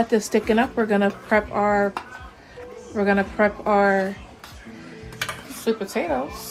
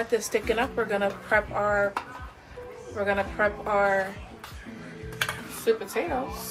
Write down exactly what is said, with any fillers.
Let this thicken up. We're gonna prep our we're gonna prep our sweet potatoes.